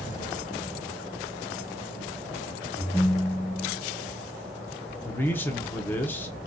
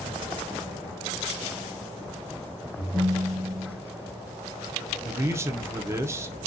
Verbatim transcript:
The reason for this